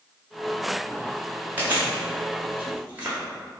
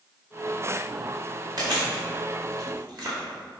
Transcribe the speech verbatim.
(no speech)